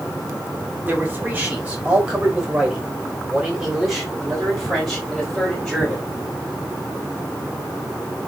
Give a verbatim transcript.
There were three sheets, all covered with writing, one in English, another in French, and a third in German.